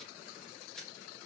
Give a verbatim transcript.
(no speech)